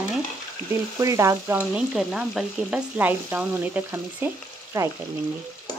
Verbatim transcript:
है। बिल्कुल dark brown नहीं करना, बल्कि बस लाइट ब्राउन होने तक हम इसे फ्राई कर लेंगे।